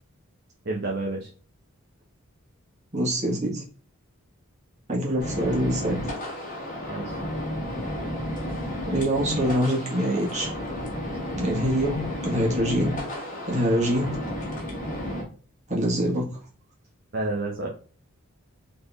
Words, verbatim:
ابدأ بقى يا باشا. بص يا سيدي، هجيب لك سؤال سهل. ماشي. ايه العنصر اللي رمزه الكيميائي اتش؟ الهيليوم، الهيدروجين، الهالوجين، ولا الزئبق؟ لا لا لا سؤال.